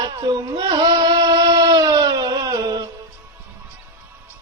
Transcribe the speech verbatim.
तुम हो